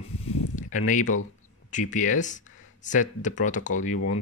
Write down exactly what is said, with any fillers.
enable G P S, set the protocol you want